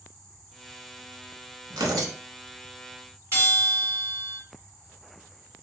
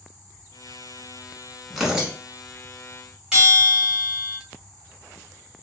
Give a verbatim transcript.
(no speech)